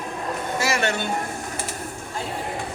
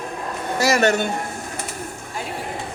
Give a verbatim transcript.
എങ്ങനെ ഉണ്ടായിരുന്നു?